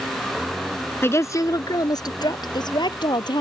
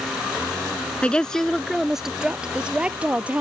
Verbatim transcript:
I guess you little girl must have dropped this ragdoll down